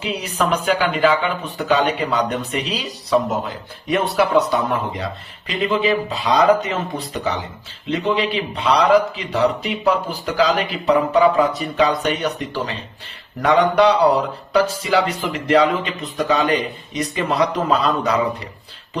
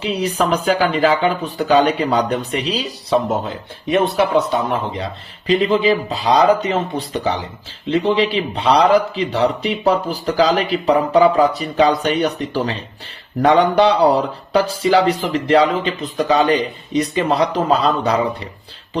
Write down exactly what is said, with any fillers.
कि इस समस्या का निराकरण पुस्तकालय के माध्यम से ही संभव है। यह उसका प्रस्तावना हो गया। फिर लिखोगे भारत एवं पुस्तकालय, लिखोगे कि भारत की धरती पर पुस्तकालय की परंपरा प्राचीन काल से ही अस्तित्व में है। नालंदा और तक्षशिला विश्वविद्यालयों के पुस्तकालय इसके महत्व महान उदाहरण थे।